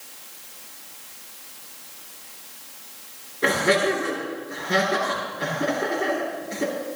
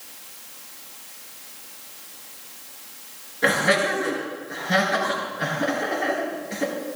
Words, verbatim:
(no speech)